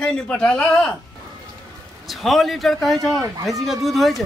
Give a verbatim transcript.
नहीं पठाला छ लीटर कहे छ भैंसी का दूध होय छै।